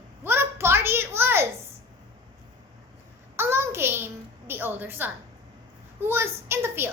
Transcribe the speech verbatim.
What a party it was! Along came the older son, who was in the field.